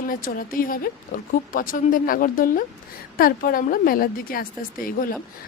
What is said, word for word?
চড়াতেই হবে, ওর খুব পছন্দের নাগরদোলনা। তারপর আমরা মেলার দিকে আস্তে আস্তে এগোলাম।